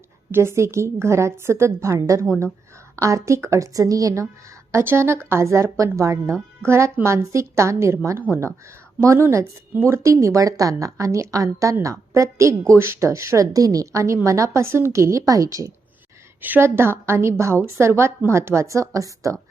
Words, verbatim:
जसे की घरात सतत भांडण होणं, आर्थिक अडचणी येणं, अचानक आजारपण वाढणं, घरात मानसिक ताण निर्माण होणं. म्हणूनच मूर्ती निवडताना आणि आणताना प्रत्येक गोष्ट श्रद्धेने आणि मनापासून केली पाहिजे. श्रद्धा आणि भाव सर्वात महत्त्वाचं असतं.